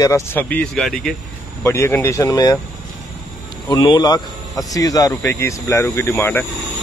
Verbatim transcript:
सभी इस गाड़ी के बढ़िया कंडीशन में है और नौ लाख अस्सी हजार रुपए की इस बोलेरो की डिमांड है।